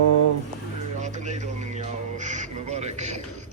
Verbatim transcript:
Adı neydi onun ya? Of, mübarek.